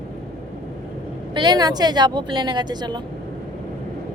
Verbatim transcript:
Plane আছে, যাবো প্লেনের কাছে, চলো।